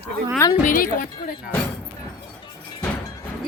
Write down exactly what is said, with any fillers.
খান বিড়ি কট করে